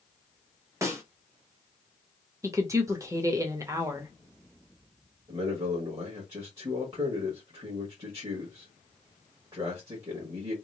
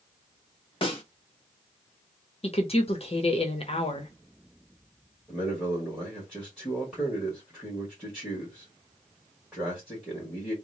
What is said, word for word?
He could duplicate it in an hour. The men of Illinois have just two alternatives between which to choose: drastic and immediate